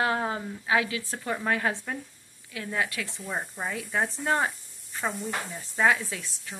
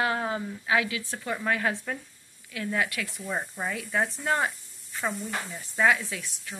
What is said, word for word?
Um, I did support my husband, and that takes work, right? That's not from weakness. That is a strength.